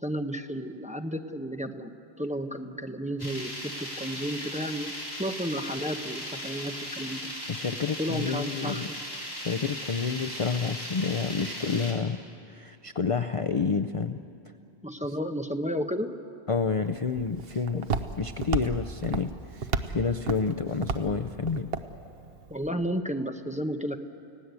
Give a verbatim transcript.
أنا مش في اللي عدت اللي جت بعد البطولة، وكانوا مكلمين زي خطة تنظيم كده يعني، نظم رحلات وسفريات والكلام ده. شركات البطولة ومش التنظيم عارف دي بتاعته. شركات التنظيم دي الصراحة بحس إن هي مش كلها مش كلها حقيقيين، فاهم؟ نصب- نصبايا وكده. اه يعني فيهم فيهم مش كتير، بس يعني في ناس فيهم بتبقى نصبايا، فاهمني؟ والله ممكن، بس زي ما قلت لك